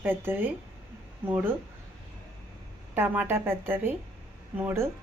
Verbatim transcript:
పెద్దవి మూడు, టమాటా పెద్దవి మూడు,